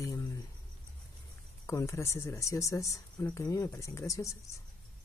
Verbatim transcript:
eh, con frases graciosas, bueno, que a mí me parecen graciosas.